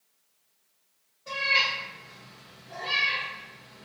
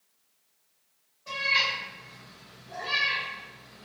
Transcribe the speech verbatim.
(no speech)